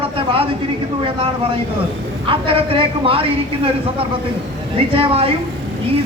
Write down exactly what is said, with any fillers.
ബാധിച്ചിരിക്കുന്നു എന്നാണ് പറയുന്നത്. അത്തരത്തിലേക്ക് മാറിയിരിക്കുന്ന ഒരു സന്ദർഭത്തിൽ നിശ്ചയമായും ഈ